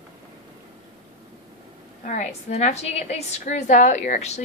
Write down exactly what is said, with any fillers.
Alright, so then after you get these screws out, you're actually